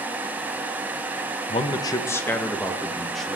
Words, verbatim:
Among the chips scattered about the beach